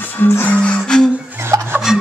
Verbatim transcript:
(no speech)